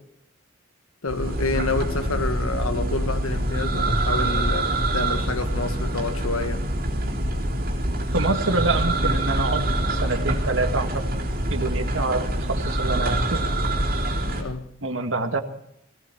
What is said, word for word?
طب ايه ناوي تسافر على طول بعد الامتياز ولا تحاول تعمل حاجة في مصر تقعد شوية؟ في مصر لا، ممكن إن أنا أقعد سنتين ثلاثة أعرف في دنيتي، أعرف التخصص اللي أنا عايزه، اه. ومن بعدها